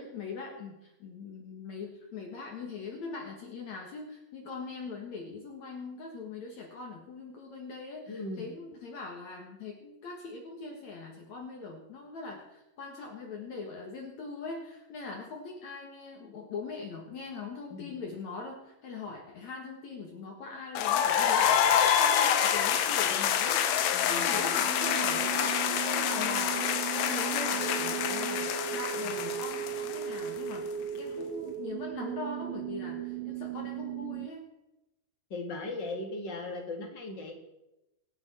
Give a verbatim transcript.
mấy bạn mấy mấy bạn như thế, không biết bạn là chị như nào chứ như con em vẫn để ý xung quanh các thứ mấy đứa trẻ con ở khu chung cư quanh đây ấy, Ừm. thấy thấy bảo là thấy các chị ấy cũng chia sẻ là trẻ con bây giờ nó rất là quan trọng cái vấn đề gọi là riêng tư ấy, nên là nó không thích ai nghe bố, bố mẹ kiểu nghe ngóng thông tin về chúng nó đâu, hay là hỏi han thông tin của chúng nó qua ai đó. Nhiều vẫn đắn đo lắm bởi vì là em sợ con em không vui ấy. Thì bởi vậy bây giờ là tụi nó hay vậy.